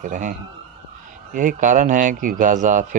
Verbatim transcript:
रहे हैं। यही कारण है कि गाज़ा